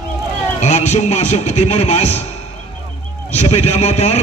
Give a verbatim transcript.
Langsung masuk ke timur, Mas. Sepeda motor